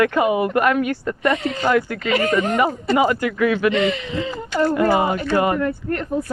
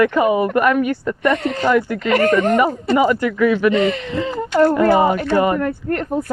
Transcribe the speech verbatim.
cold. I'm used to thirty-five degrees and not, not a degree beneath. Oh, we oh, are in the most beautiful